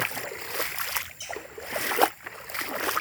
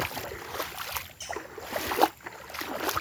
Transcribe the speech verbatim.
(no speech)